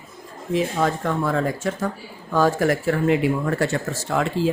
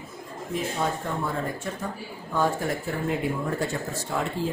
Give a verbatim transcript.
ये आज का हमारा लेक्चर था। आज का लेक्चर हमने डिमांड का चैप्टर स्टार्ट किया।